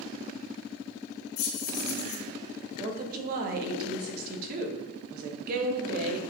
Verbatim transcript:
fourth of July, eighteen sixty-two, was a gala day